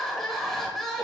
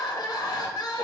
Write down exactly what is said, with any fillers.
(no speech)